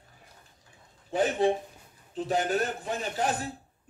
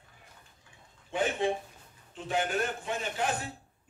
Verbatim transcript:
Kwa hivyo tutaendelea kufanya kazi